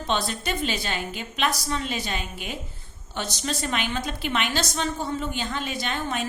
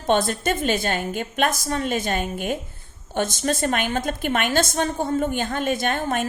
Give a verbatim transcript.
positive ले जाएंगे, plus one ले जाएंगे, और जिसमें से माइन मतलब कि माइनस वन को हम लोग यहाँ ले जाएं और माइनस